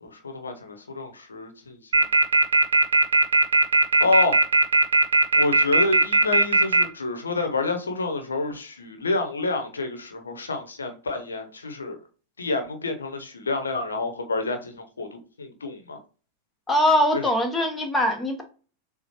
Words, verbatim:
我说的话想在搜证时进行。哦，我觉得应该意思是只是说在玩家搜证的时候，许亮亮这个时候上线扮演，就是 D M 变成了许亮亮，然后和玩家进行互动互动嘛。哦，我懂了，就是你把你把